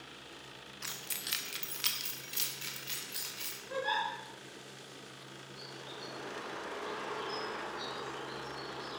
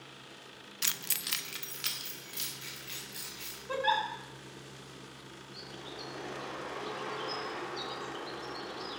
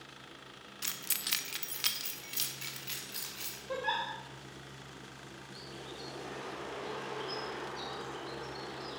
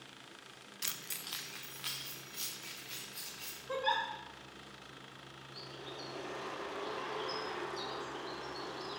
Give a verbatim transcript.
(no speech)